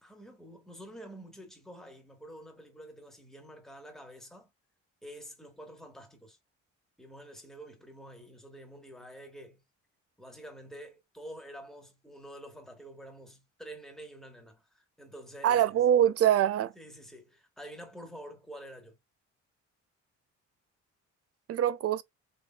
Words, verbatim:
Ah, mira, pues, nosotros nos íbamos mucho de chicos ahí. Me acuerdo de una película que tengo así bien marcada en la cabeza. Es Los Cuatro Fantásticos. Vimos en el cine con mis primos ahí. Nosotros teníamos un divague de que básicamente todos éramos uno de los fantásticos, pues éramos tres nenes y una nena. A la Entonces, pucha. sí, sí, sí. Adivina por favor cuál era yo. El Rocos.